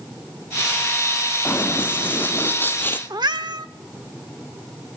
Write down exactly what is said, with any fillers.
(no speech)